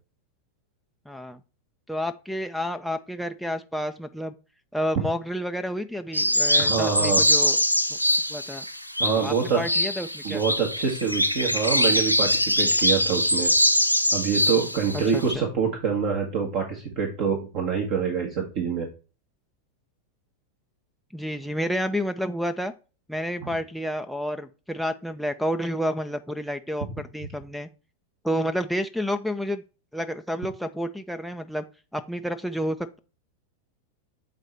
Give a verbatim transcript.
हाँ। तो आपके आ, आपके घर के आसपास मतलब मॉक ड्रिल वगैरह हुई थी अभी अ, सात मई हाँ को जो हुआ था? तो हाँ, आपने बहुत पार्ट लिया था उसमें अच्छी, क्या? बहुत अच्छे से हुई थी। हाँ, मैंने भी पार्टिसिपेट किया था उसमें। अब ये तो कंट्री अच्छा को अच्छा। सपोर्ट करना है तो पार्टिसिपेट तो होना ही पड़ेगा इस सब चीज में। जी जी, मेरे यहाँ भी मतलब हुआ था। मैंने भी पार्ट लिया, और फिर रात में ब्लैकआउट भी हुआ, मतलब पूरी लाइटें ऑफ कर दी सबने। तो मतलब देश के लोग भी मुझे लग सब लोग सपोर्ट ही कर रहे हैं, मतलब अपनी तरफ से जो हो सकता